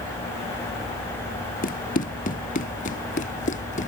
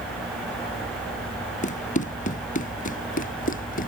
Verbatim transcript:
(no speech)